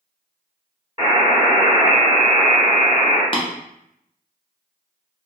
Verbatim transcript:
(no speech)